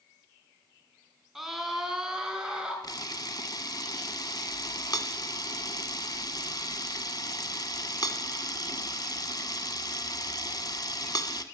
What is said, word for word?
(no speech)